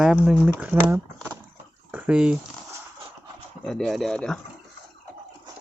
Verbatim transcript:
แป๊บหนึ่งนะครับโอเคเดี๋ยวเดี๋ยวเดี๋ยว